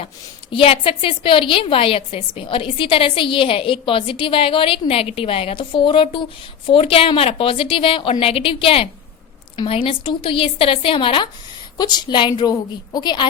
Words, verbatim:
ये x axis पे और ये वाई एक्सिस पे। और इसी तरह से ये है, एक पॉजिटिव आएगा और एक नेगेटिव आएगा। तो फोर और टू, फोर क्या है हमारा पॉजिटिव है और नेगेटिव क्या है माइनस टू। तो ये इस तरह से हमारा कुछ लाइन ड्रॉ होगी। ओके।